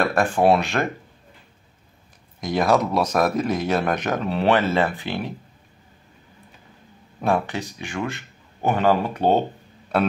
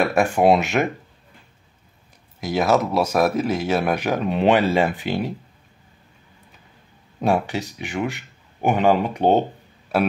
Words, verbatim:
اف اون جي هي هاد البلاصه هادي اللي هي مجال موان لانفيني، ناقص جوج. وهنا المطلوب ان